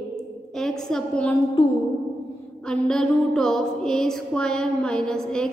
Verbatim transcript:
x upon two under root of a square minus x